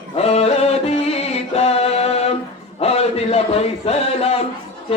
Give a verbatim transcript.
हळदीचा हळदीला पैसला